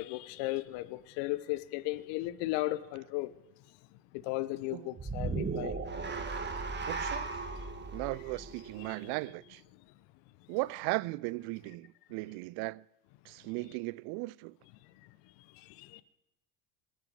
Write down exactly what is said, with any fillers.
Bookshelf, my bookshelf is getting a little out of control with all the new books I have been buying. Bookshelf? Now you are speaking my language. What have you been reading lately that's making it overflow?